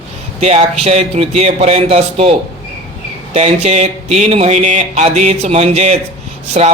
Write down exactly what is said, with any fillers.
ते अक्षय तृतीयेपर्यंत असतो. त्यांचे तीन महिने आधीच म्हणजेच श्रावण